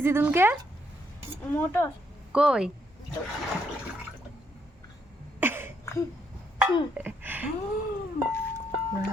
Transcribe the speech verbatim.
জিদুনকে motor কই